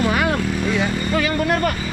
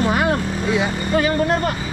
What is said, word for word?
Malam? Iya. Oh yang benar Pak.